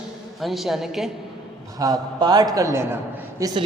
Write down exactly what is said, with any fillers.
अंश यानी कि भाग, पार्ट कर लेना। इस